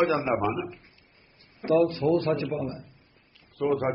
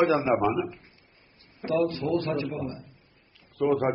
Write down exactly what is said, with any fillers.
ਹੋ ਜਾਂਦਾ ਮਨ ਤਾਂ ਸੋ ਸੱਚ ਪਾਉਂਦਾ ਸੋ ਸੱਚ